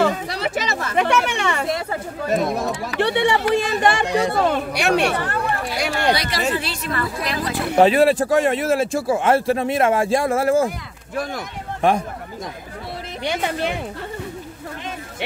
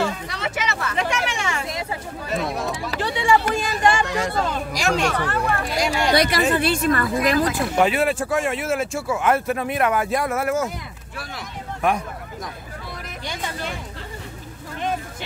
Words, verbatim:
¿Cómo cherapa? Préstamela. Yo te la voy a dar, Choco. M. M. Estoy cansadísima, jugué mucho. Ayúdale, Chocoyo, ayúdale, Choco. Ah, usted no mira, va, diablo, dale vos. Yo no. ¿Ah? No. Bien también.